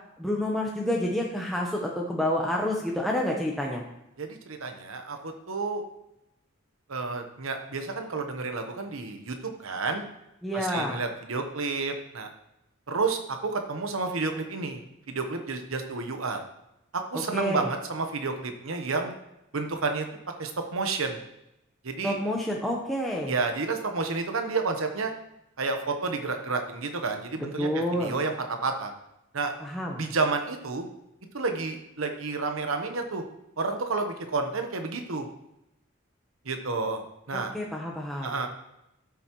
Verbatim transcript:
Bruno Mars juga jadinya kehasut atau kebawa arus gitu, ada nggak ceritanya? Jadi ceritanya aku tuh, eee, nya biasa kan kalau dengerin lagu kan di YouTube kan, masih Iya. ngeliat video klip. Nah, terus aku ketemu sama video klip ini, video klip Just Just The Way You Are. Aku seneng Oke. banget sama video klipnya yang bentukannya itu pakai stop motion. Stop Jadi motion, oke. ya, jadi kan stop motion itu kan dia konsepnya kayak foto digerak-gerakin gitu kan, jadi bentuknya kayak video Betul, yang patah-patah. Nah, di paham. zaman itu, itu lagi lagi rame-ramenya tuh, orang tuh kalau bikin konten kayak begitu, gitu. Nah, Oke, paham paham. heeh.